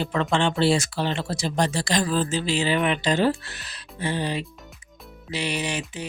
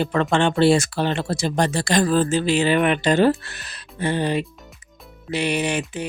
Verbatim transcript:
ఇప్పుడు పని అప్పుడు చేసుకోవాలంటే కొంచెం బద్ధకంగా ఉంది, మీరేమంటారు? నేనైతే